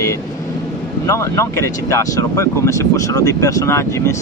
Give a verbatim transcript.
no, non che recitassero, poi come se fossero dei personaggi messi